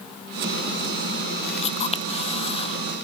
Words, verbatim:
(no speech)